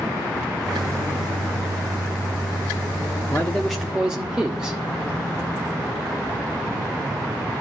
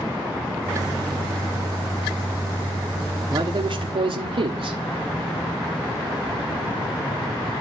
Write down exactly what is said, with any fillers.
Why do they wish to poison pigs?